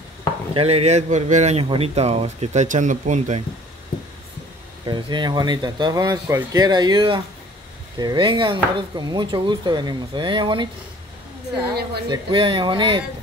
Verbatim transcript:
Qué alegría es por ver a doña Juanita, vamos, que está echando punta. ¿eh? Pero sí, doña Juanita, de todas formas, cualquier ayuda que venga, nosotros con mucho gusto venimos. ¿Oye, doña Juanita? Sí, doña Juanita. Se cuida, doña Juanita.